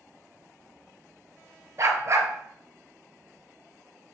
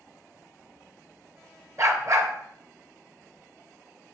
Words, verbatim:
(no speech)